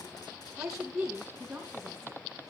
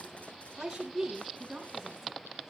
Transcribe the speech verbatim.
Why should we who don't possess it?